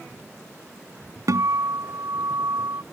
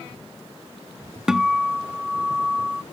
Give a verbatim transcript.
(no speech)